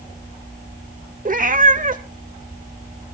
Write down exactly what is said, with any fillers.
(no speech)